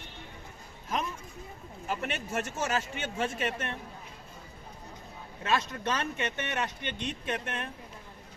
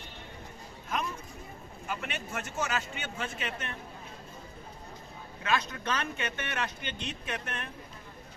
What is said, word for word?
हम अपने ध्वज को राष्ट्रीय ध्वज कहते हैं, राष्ट्रगान कहते हैं, राष्ट्रीय गीत कहते हैं,